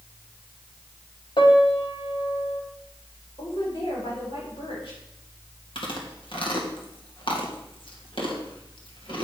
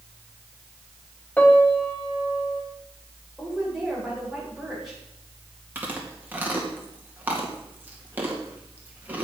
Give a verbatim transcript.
Over there by the white birch.